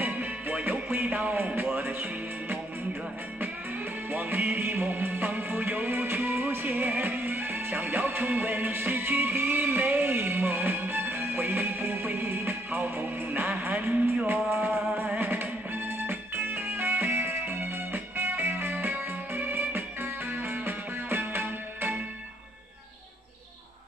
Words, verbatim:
我又回到我的寻梦园，往日的梦仿佛又出现，想要重温逝去的美梦，会不会好梦难圆？